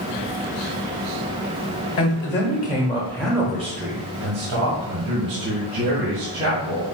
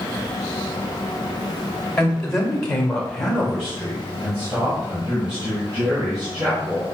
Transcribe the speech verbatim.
And then we came up Hanover Street and stopped under Mister Jerry's chapel.